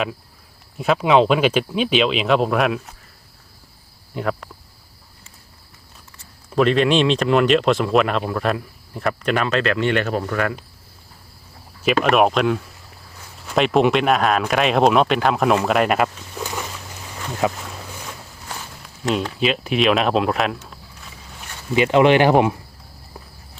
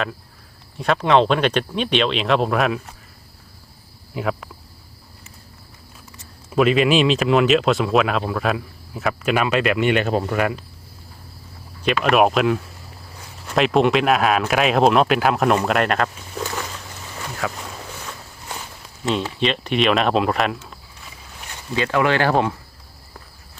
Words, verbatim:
นี่ครับเงาเพิ่นก็จะนิดเดียวเองครับผมทุกท่านนี่ครับบริเวณนี้มีจำนวนเยอะพอสมควรนะครับผมทุกท่านนี่ครับจะนำไปแบบนี้เลยครับผมทุกท่านเก็บเอาดอกเพิ่นไปปรุงเป็นอาหารก็ได้ครับผมเนาะเป็นทำขนมก็ได้นะครับนี่ครับนี่เยอะทีเดียวนะครับผมทุกท่านเด็ดเอาเลยนะครับผม